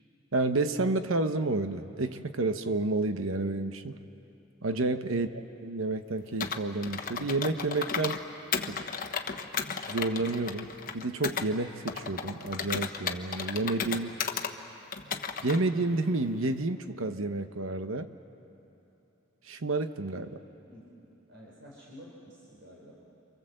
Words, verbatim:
Yani beslenme tarzım oydu. Ekmek arası olmalıydı yani benim için. Acayip eğlendim, yemekten keyif aldığım bir şeydi. Yemek yemekten zorlanıyorum. Bir de çok yemek seçiyordum. Acayip yani. Yani yemediğim, yemediğim demeyeyim, yediğim çok az yemek vardı. Şımarıktım galiba. Yani sen şımarık mısın galiba?